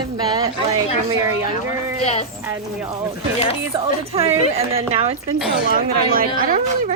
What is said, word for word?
met like when we were younger, yes, and we all came to these all the time, and then now it's been so long that I'm like, I don't really